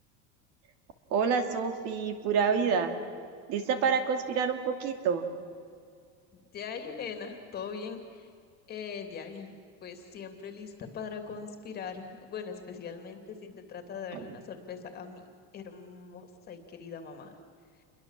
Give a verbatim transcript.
Hola Sofi, pura vida. ¿Lista para conspirar un poquito? De ahí, Elena, todo bien. Eh, de ahí, pues siempre lista para conspirar. Bueno, especialmente si se trata de darle una sorpresa a mi hermosa y querida mamá.